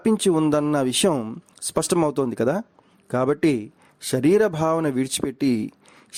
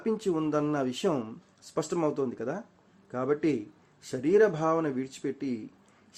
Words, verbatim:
వ్యాపించి ఉందన్న విషయం స్పష్టమవుతోంది కదా. కాబట్టి శరీర భావన విడిచిపెట్టి